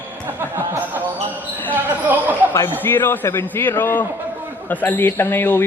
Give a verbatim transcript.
five zero, seven zero. Tapos ang liit lang na iuwi